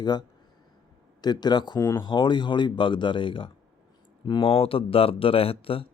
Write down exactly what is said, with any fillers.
ਹੈਗਾ ਅਤੇ ਤੇਰਾ ਖੂਨ ਹੌਲੀ ਹੌਲੀ ਵਗਦਾ ਰਹੇਗਾ। ਮੌਤ ਦਰਦ ਰਹਿਤ